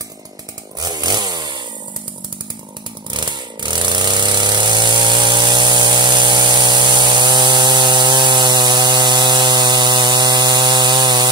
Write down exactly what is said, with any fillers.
(no speech)